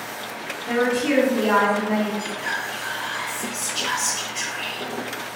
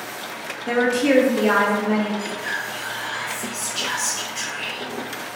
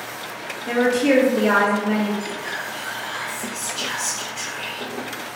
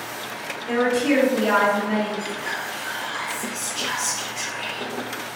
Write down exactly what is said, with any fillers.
There were tears in the eyes of many.